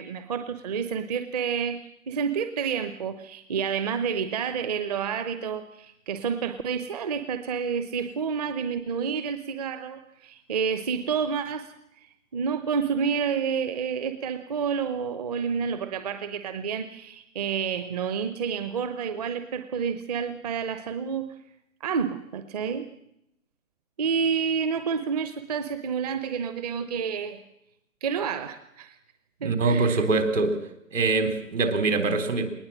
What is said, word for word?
mejor tu salud y sentirte, y sentirte bien, po. Y además de evitar eh, los hábitos que son perjudiciales, ¿cachai? Si fumas, disminuir el cigarro, eh, si tomas, no consumir eh, este alcohol o, o eliminarlo, porque aparte que también eh, no hincha y engorda, igual es perjudicial para la salud, ambos, ¿cachai? Y no consumir sustancias estimulantes, que no creo que, que lo haga. No, por supuesto. Eh, ya, pues mira, para resumir.